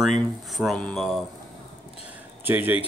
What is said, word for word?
From uh, J J